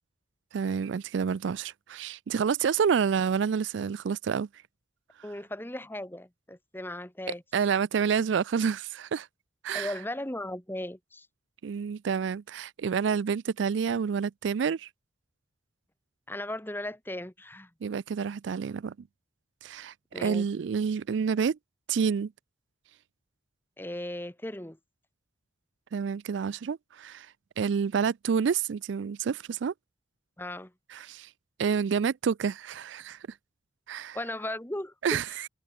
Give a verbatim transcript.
تمام، يبقى انت كده برضو عشرة. انت خلصتي اصلا ولا لا، ولا انا لسه اللي خلصت الاول؟ مم، فاضل لي حاجة بس ما عملتهاش. آه لا، ما تعمليهاش بقى خلاص. هي البلد ما عملتهاش. مم، تمام. يبقى انا البنت تاليا والولد تامر. انا برضو الولد تاني. يبقى كده راحت علينا بقى. ماشي. ال... ال- النبات تين. إيه ترمس. تمام كده عشرة. البلد تونس، انت من صفر صح؟ اه. آه، الجماد توكة. وانا برضو.